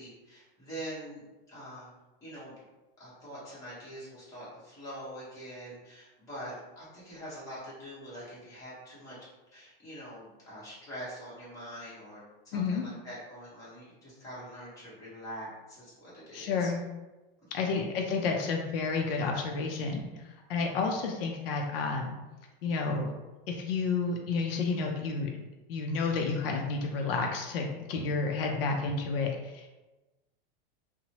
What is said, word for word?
then uh, you know, uh, thoughts and ideas will start to flow again. But I think it has a lot to do with like if you have too much, you know, uh, stress on your mind or something Mhm. like that going on, you just gotta learn to relax, is what it is. Sure. I Mhm. think I think that's a very good observation. And I also think that um, you know, if you you know, you said you know you you know that you kind of need to relax to get your head back into it.